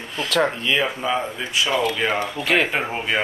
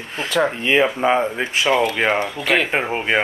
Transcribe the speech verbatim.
अच्छा, ये अपना रिक्शा हो गया, ट्रैक्टर हो गया।